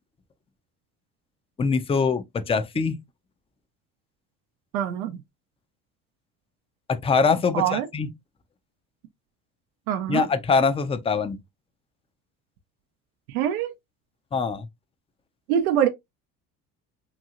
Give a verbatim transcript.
उन्नीस सौ पचासी, हाँ, अठारह सौ पचासी या अठारह सौ सत्तावन है। हाँ, ये तो बड़े